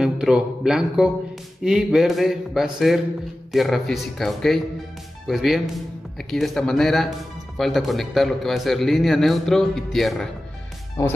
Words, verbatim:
neutro blanco y verde va a ser tierra física, ok. Pues bien, aquí de esta manera falta conectar lo que va a ser línea, neutro y tierra.